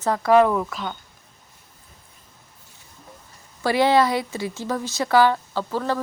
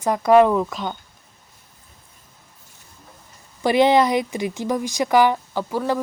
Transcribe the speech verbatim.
चा काळ ओळखा. पर्याय आहेत रीती भविष्यकाळ, अपूर्ण